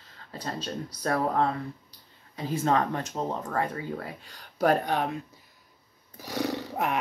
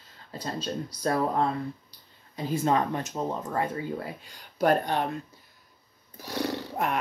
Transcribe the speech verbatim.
attention. So, um, and he's not much of a lover either, Yue. But, um, uh,